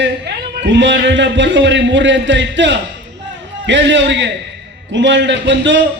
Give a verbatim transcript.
ಕುಮಾರಣ್ಣ ಬರೋವರೆಗೆ ಮೂರನೇ ಅಂತ ಇತ್ತು ಹೇಳಿ ಅವರಿಗೆ. ಕುಮಾರಣ್ಣ ಬಂದು